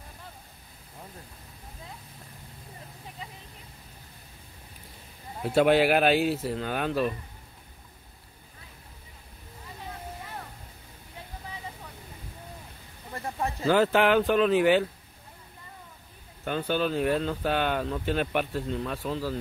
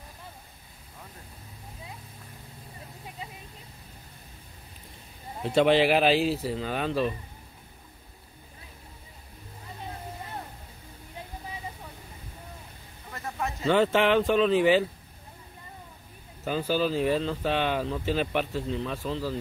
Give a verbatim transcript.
Ahorita va a llegar ahí, dice, nadando. No, está a un solo nivel. Está a un solo nivel, no está, no tiene partes ni más hondas.